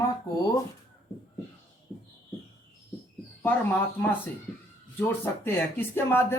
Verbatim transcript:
को परमात्मा से जोड़ सकते हैं। किसके माध्यम